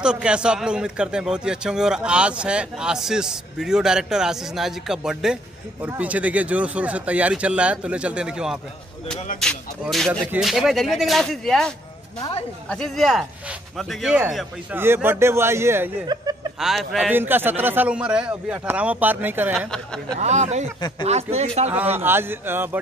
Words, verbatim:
तो कैसा आप लोग उम्मीद करते हैं बहुत ही अच्छे होंगे। और आज है आशीष वीडियो डायरेक्टर आशीष नायक जी का बर्थडे और पीछे देखिए जोरों शोरों से तैयारी चल रहा है, तो ले चलते हैं देखिए वहाँ पे। और इधर देखिए ये बर्थडे हुआ है, ये है ये अभी इनका सत्रह साल उम्र है, अभी अठारहवां पार नहीं करे हैं। हाँ भाई आज, आज